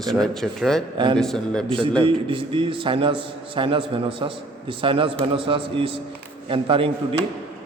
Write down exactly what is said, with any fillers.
This right tetrad and, and this one left this side left. The, this is the sinus sinus venosus. The sinus venosus is entering to the